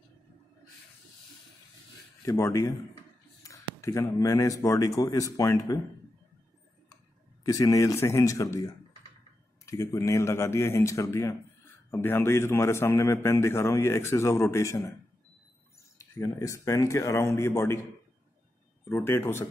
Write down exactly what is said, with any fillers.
ये बॉडी है, ठीक है ना। मैंने इस बॉडी को इस पॉइंट पे किसी नेल से हिंज कर दिया, ठीक है, कोई नेल लगा दिया, हिंज कर दिया। अब ध्यान दो, ये जो तुम्हारे सामने मैं पेन दिखा रहा हूँ ये एक्सिस ऑफ रोटेशन है, ठीक है ना। इस पेन के अराउंड ये बॉडी रोटेट हो सकती